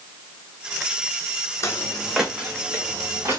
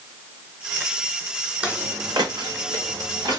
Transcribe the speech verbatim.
(no speech)